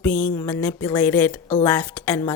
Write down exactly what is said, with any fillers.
being manipulated left and